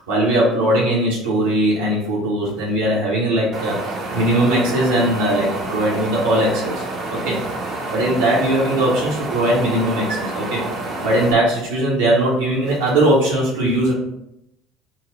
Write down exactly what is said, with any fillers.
while we are uploading any story, any photos, then we are having like uh, minimum access and uh, like providing the all access. Okay, but in that you having the options to provide minimum access. Okay, but in that situation they are not giving the other options to use